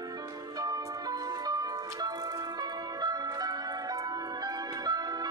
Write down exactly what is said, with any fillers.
(no speech)